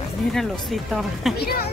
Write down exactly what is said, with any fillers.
Mira el osito. Mira,